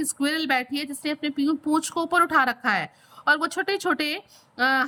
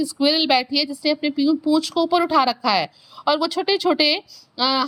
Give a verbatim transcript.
squirrel बैठी है जिसने अपने पूंछ को ऊपर उठा रखा है और वो छोटे छोटे